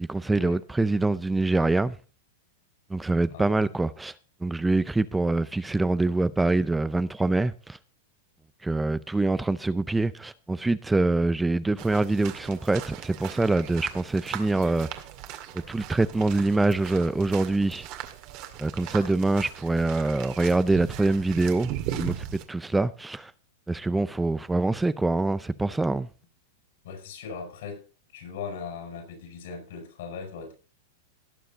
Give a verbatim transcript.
qui conseille la haute présidence du Nigeria. Donc ça va être pas mal, quoi. Donc je lui ai écrit pour euh, fixer le rendez-vous à Paris le vingt-trois mai. Donc euh, tout est en train de se goupiller. Ensuite, euh, j'ai deux premières vidéos qui sont prêtes. C'est pour ça, là, de- je pensais finir euh, tout le traitement de l'image aujo- aujourd'hui. Euh, comme ça, demain, je pourrais euh, regarder la troisième vidéo et m'occuper de tout cela. Parce que bon, faut, faut avancer, quoi, hein. C'est pour ça, hein. Ouais, c'est sûr. Après, tu vois, on a- on avait divisé un peu le travail. Toi,